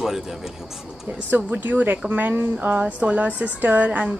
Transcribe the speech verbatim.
They are very helpful. So would you recommend uh, Solar Sister and